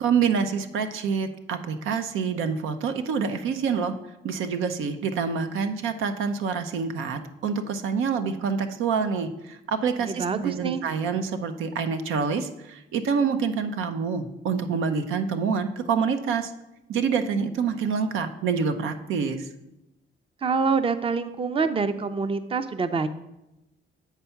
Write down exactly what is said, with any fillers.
Kombinasi spreadsheet, aplikasi, dan foto itu udah efisien loh. Bisa juga sih ditambahkan catatan suara singkat untuk kesannya lebih kontekstual nih. Ide Aplikasi bagus citizen nih. science seperti iNaturalist itu memungkinkan kamu untuk membagikan temuan ke komunitas. Jadi datanya itu makin lengkap dan juga praktis. Kalau data lingkungan dari komunitas sudah banyak,